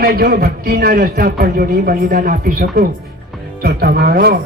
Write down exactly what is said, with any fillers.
જો ભક્તિના રસ્તા પર જો નહીં બલિદાન આપી શકો તો તમારો